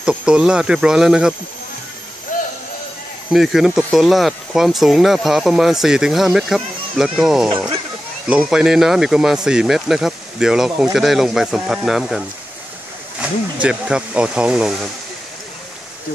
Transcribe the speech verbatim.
ตกโตนลาดเรียบร้อยแล้วนะครับนี่คือน้ำตกโตนลาดความสูงหน้าผาประมาณ สี่ถึงห้า เมตรครับแล้วก็ลงไปในน้ำอีกประมาณสี่เมตรนะครับเดี๋ยวเราคงจะได้ลงไปสัมผัสน้ำกันเจ็บครับเอาท้องลงครับ